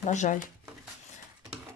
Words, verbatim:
на жаль.